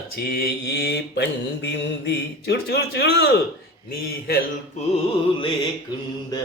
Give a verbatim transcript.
చేయి పండింది చూడు చూడు చూడు నీ హెల్ప్ లేకుండా.